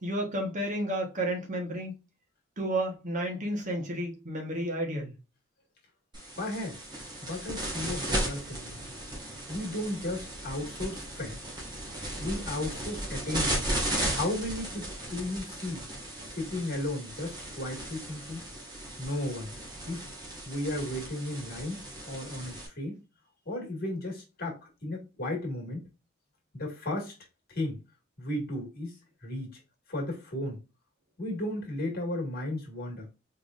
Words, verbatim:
You are comparing our current memory to a nineteenth century memory ideal. Perhaps, but it's not diversity. We don't just outsource facts, we outsource attention. How many people do you see sitting alone, just quietly thinking? No one. If we are waiting in line or on a train or even just stuck in a quiet moment, the first thing we do is reach for the phone. We don't let our minds wander.